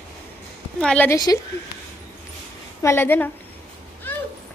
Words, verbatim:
मला देशील? मला दे ना.